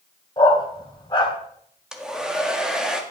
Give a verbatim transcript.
(no speech)